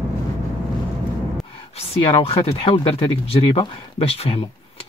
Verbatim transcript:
في السياره واخا تتحاول درت هذيك التجربه باش تفهموا.